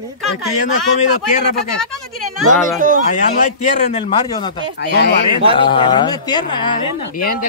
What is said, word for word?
Es que yo no he comido tierra porque allá no hay tierra en el mar, Jonathan. Como arena. No es tierra, es arena.